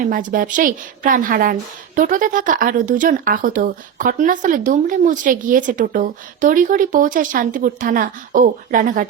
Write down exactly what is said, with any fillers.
মাছ ব্যবসায়ী প্রাণ হারান। টোটোতে থাকা আরো দুজন আহত। ঘটনাস্থলে দুমড়ে মুচড়ে গিয়েছে টোটো। তড়িঘড়ি পৌঁছায় শান্তিপুর থানা ও রানাঘাট